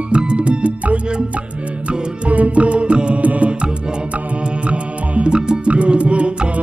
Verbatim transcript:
onye nwere ojoko ọjọkọma